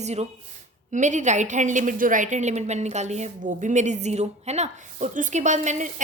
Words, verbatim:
Zero, मेरी right hand limit जो right hand limit मैंने निकाली है वो भी मेरी ज़ीरो है ना। और उसके बाद मैंने